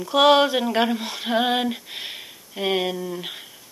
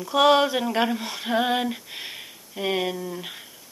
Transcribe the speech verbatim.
clothes and got them all done, and